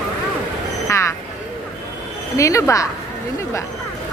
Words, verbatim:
हा, Nino ba? Nino ba?